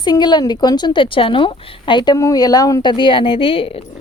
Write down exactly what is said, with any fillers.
Single అండి, కొంచెం తెచ్చాను. ఐటము ఎలా ఉంటుంది అనేది